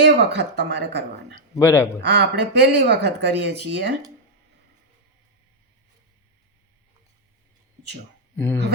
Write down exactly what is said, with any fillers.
એ વખત તમારે કરવાના. બરાબર. આ આપણે પહેલી વખત કરીએ છીએ. જો